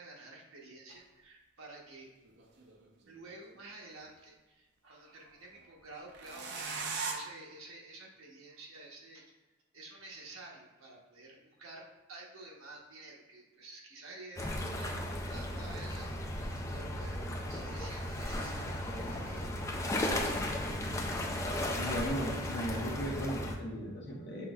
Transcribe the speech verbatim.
ganar experiencia para que luego, más adelante, cuando termine mi posgrado, pueda ese, ese, esa experiencia, ese, eso necesario para poder buscar algo de más dinero, que pues quizás el dinero